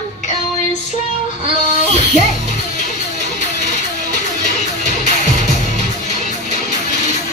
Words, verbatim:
Going slow-mo. Yeah.